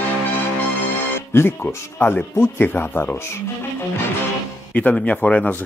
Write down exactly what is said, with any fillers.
Λύκος, Αλεπού και Γάδαρος. Ήτανε μια φορά ένας